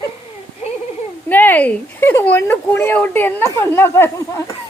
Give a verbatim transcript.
டேய் ஒன்று குனிய விட்டு என்ன பண்ண பாருமா.